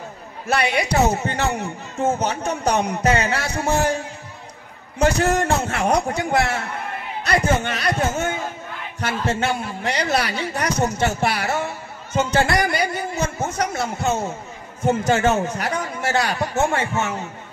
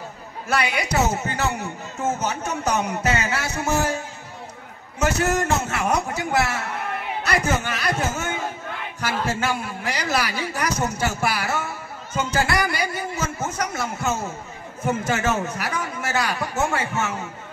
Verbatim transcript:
lại ế trầu pi nòng trụ bón trong tòm tè na sum ơi mới sư nòng hảo hốc của chân bà ai thường à ai thường ơi khăn tiền nằm mẹ em là những đá sùm trời bà đó sùm trời na mẹ em những nguồn phú sắm làm khẩu sùm trời đầu xá đó mày đà bắt bố mày khoảng